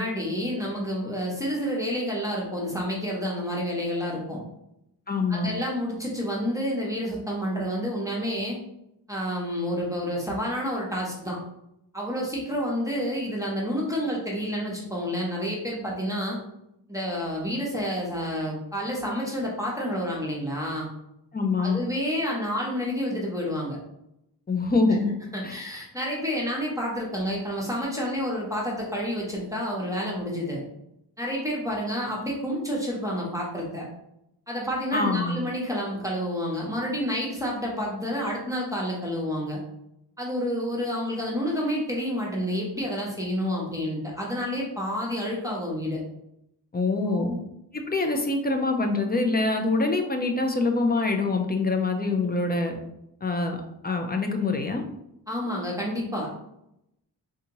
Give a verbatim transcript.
முன்னாடி நமக்கு அ சிறு சிறு வேலைகள்லாம் இருக்கும். இந்த சமைக்கிறது அந்த மாரி வேலைகள்லாம் இருக்கும். ஆமா. அதெல்லாம் முடிச்சுட்டு வந்து இந்த வீடு சுத்தம் பண்றது வந்து உண்மையாலுமே அம் ஒரு ஒரு சவாலான ஒரு டாஸ்க் தான். அவ்வளோ சீக்கிரம் வந்து இதுல அந்த நுணுக்கங்கள் தெரியலன்னு வச்சுக்கோங்களேன். நெறைய பேர் பார்த்தீங்கன்னா, இந்த வீடு ச ச காலைல சமைச்சு அந்த பாத்திரம் கழுவுறாங்க இல்லைங்களா? ஆமா. அதுவே நாலு மணி வரைக்கும் இழுத்துட்டு போயிடுவாங்க. ஓ! நெறைய பேர் நானே பார்த்துருக்கேங்க. இப்ப நம்ம சமைச்ச உடனே ஒரு பாத்திரத்த கழுவி வச்சுக்கிட்டா ஒரு வேலை முடிஞ்சுது. நெறைய பேர் பாருங்க, அப்படியே குமிச்சு வச்சிருப்பாங்க பாத்திரத்த. அத பார்த்தீங்கன்னா ஆ. நாலு மணிக்கு கலம் கழுவுவாங்க. மறுபடியும் நைட் சாப்பிட்ட பாத்திரத்த அடுத்த நாள் காலைல கழுவுவாங்க. அது ஒரு ஒரு அவங்களுக்கு அந்த நுணுக்கமே தெரிய மாட்டேன்து. எப்படி அதெல்லாம் செய்யணும் அப்படின்ட்டு. அதனாலேயே பாதி அழுக்காகும் வீடு. ஓ! எப்படி அத சீக்கிரமா பண்றது? இல்ல அது உடனே பண்ணிட்டா சுலபமா ஆயிடும் அப்படிங்கிற மாதிரி உங்களோட அ அ அணுகுமுறையா? ஆமாங்க. கண்டிப்பா.